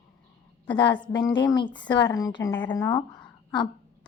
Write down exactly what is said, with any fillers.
അപ്പോൾ അത് husband mix പറഞ്ഞിട്ടുണ്ടായിരുന്നു.